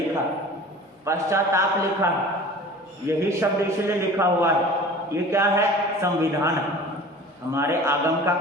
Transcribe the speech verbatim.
लिखा, पश्चाताप लिखा, यही शब्द इसलिए लिखा हुआ है, ये क्या है? संविधान, हमारे आगम का